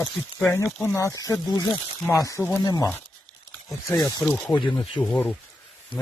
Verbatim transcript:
А підпеньок у нас ще дуже масово нема. Оце я при вході на цю гору